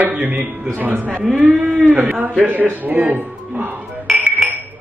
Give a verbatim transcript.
Unique, this one. Mm, cheers, cheers. Ooh. Wow.